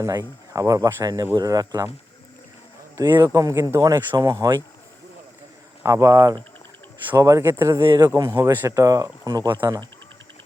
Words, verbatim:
নাই, আবার বাসায় এনে বইরে রাখলাম। তো এরকম কিন্তু অনেক সময় হয়, আবার সবার ক্ষেত্রে যে এরকম হবে সেটা কোনো কথা না।